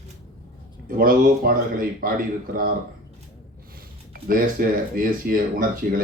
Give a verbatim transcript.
எவ்வளவோ பாடல்களை பாடியிருக்கிறார். தேச தேசிய உணர்ச்சிகளை